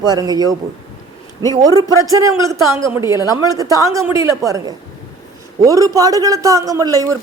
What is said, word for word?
பாருங்கள் யோபு. நீங்கள் ஒரு பிரச்சனை உங்களுக்கு தாங்க முடியலை, நம்மளுக்கு தாங்க முடியல பாருங்கள். ஒரு பாடுகளை தாங்க முடியல. இவர்